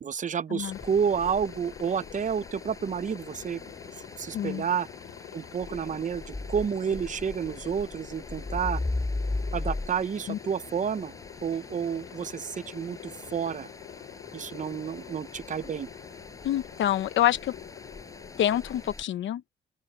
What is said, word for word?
Você já Uhum. buscou algo ou até o teu próprio marido, você se se Hum. espelhar um pouco na maneira de como ele chega nos outros e tentar adaptar isso à Hum. tua forma, ou ou você se sente muito fora, isso não não não te cai bem? Então, eu acho que eu tento um pouquinho.